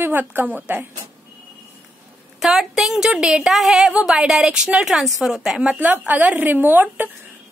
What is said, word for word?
भी बहुत कम होता है। थर्ड थिंग, जो डेटा है वो बाई डायरेक्शनल ट्रांसफर होता है, मतलब अगर रिमोट